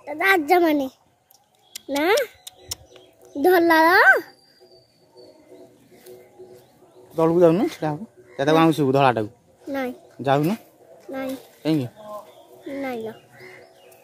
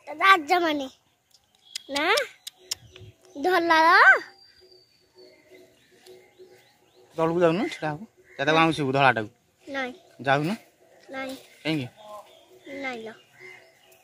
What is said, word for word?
राजा माने ना धरला तलू जाऊनु छिड़ा हो दादा गाँव से धलाटा नहीं जाऊनु नहीं कहीं नहीं